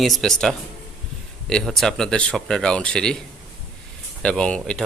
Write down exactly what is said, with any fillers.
স্পেসটা এই হচ্ছে আপনাদের স্বপ্নের রাউন্ড সিঁড়ি এবং এটা